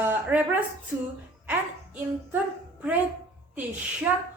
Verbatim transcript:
uh, refers to an interpretation